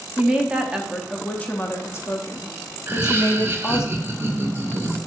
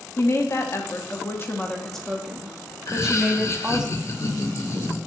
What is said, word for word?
He made that effort of which your mother had spoken, but she made it also.